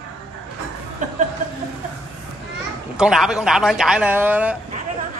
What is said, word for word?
Con đạp với con đạp nó chạy nè.